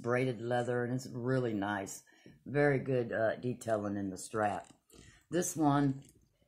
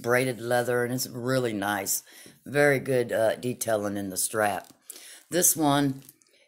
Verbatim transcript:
braided leather, and it's really nice. Very good uh, detailing in the strap. This one